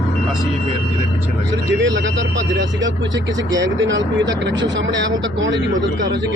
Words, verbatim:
ਅਸੀਂ ਫਿਰ ਇਹਦੇ ਪਿੱਛੇ ਲੱਗੇ। ਸਰ ਜਿਵੇਂ ਲਗਾਤਾਰ ਭੱਜ ਰਿਹਾ ਸੀਗਾ, ਕਿਸੇ ਕਿਸੇ ਗੈਂਗ ਦੇ ਨਾਲ ਕੋਈ ਇਹਦਾ ਕਨੈਕਸ਼ਨ ਸਾਹਮਣੇ ਆਇਆ, ਹੁਣ ਤੱਕ ਕੌਣ ਇਹਦੀ ਮਦਦ ਕਰ ਰਿਹਾ ਸੀ?